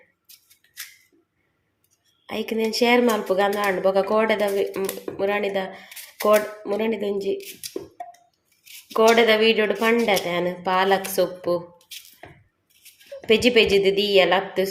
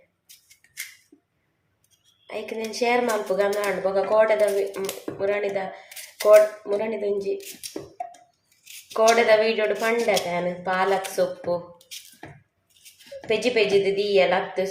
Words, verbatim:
hike ನಾನು share ಮಲ್ಪು ಗಮನ ಬೊಕ ಕೋಡೆದ ಮುರಣಿದ ಕೋಡ್ ಮುರಣಿದ ಒಂಜಿ ಕೋಡೆದ ವೀಡಿಯೋಡು ಪಂಡತೆ ಪಾಲಕ್ ಸೊಪ್ಪು ಪೆಜ್ಜಿ ಪೆಜ್ಜಿದು ದೀಯಲ ಅತ್ತು